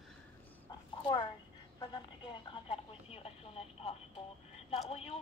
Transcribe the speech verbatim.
Of course, for them to get in contact with you as soon as possible. Now, will you